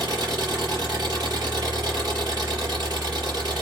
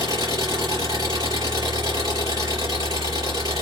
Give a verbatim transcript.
(no speech)